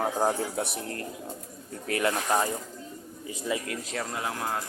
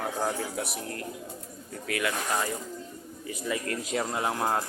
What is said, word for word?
Mga travel kasi pipila na tayo. Is like and share na lang mga